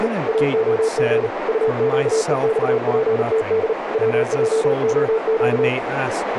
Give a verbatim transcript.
Lieutenant Gatewood said, "For myself I want nothing, and as a soldier I may ask